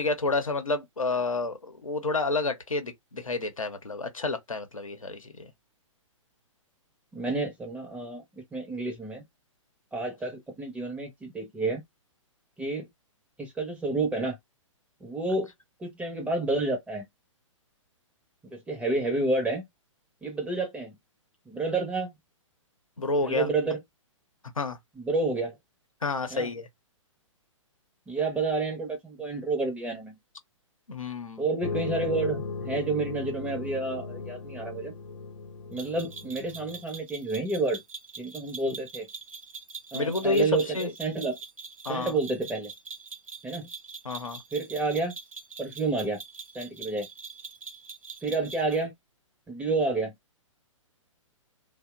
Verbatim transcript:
या थोड़ा-सा मतलब अ, वो थोड़ा अलग हटके दिख दिखाई देता है मतलब अच्छा लगता है मतलब ये सारी चीज़ें। मैंने सुना अ, इसमें इंग्लिश में आज तक अपने जीवन में एक चीज़ देखी है कि इसका जो स्वरूप है ना, वो कुछ टाइम के बाद बदल जाता है। जो इसके हैवी हैवी वर्ड है, ये बदल जाते हैं। ब्रदर था, ब्रो हो हेलो गया। ब्रदर, हाँ, ब्रो हो गया, हाँ, है सही ना? है। ये आप बता रहे हैं इंट्रोडक्शन तो इंट्रो कर दिया इन्होंने। हुँ, और भी कई सारे वर्ड हैं जो मेरी नज़रों में अभी अ, याद नहीं आ रहा मुझे। मतलब मेरे सामने सामने चेंज हुए हैं ये वर्ड, जिनको हम बोलते थे। अ, मेरे को तो ये पहले लोग सबसे कहते सेंट का सेंट हाँ, बोलते थे पहले, है ना? हाँ, हाँ, फिर क्या आ गया? परफ्यूम आ गया सेंट की बजाय। फिर अब क्या आ गया? डियो आ गया।